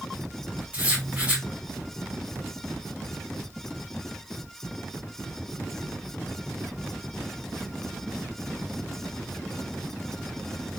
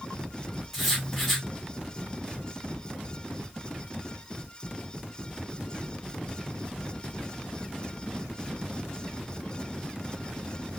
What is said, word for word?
(no speech)